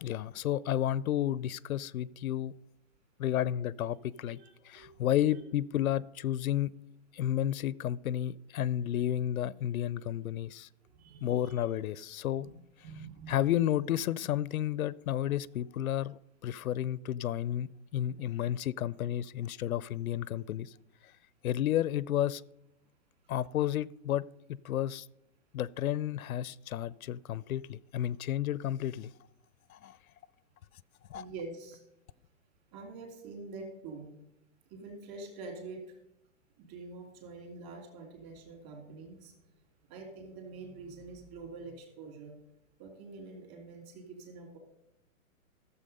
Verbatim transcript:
Yeah, so I want to discuss with you regarding the topic like why people are choosing M N C company and leaving the Indian companies more nowadays. So, have you noticed something that nowadays people are preferring to join in M N C companies instead of Indian companies? Earlier, it was opposite, but it was the trend has charged completely. I mean, changed completely. Yes, I have seen that too. Even fresh graduate dream of joining large multinational companies. I think the main reason is global exposure. Working in an M N C gives an opportunity